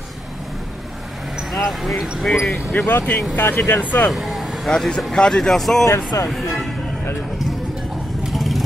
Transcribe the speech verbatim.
Now we we we working Calle del Sol. Calle, Calle del Sol. Del Sol. Sí.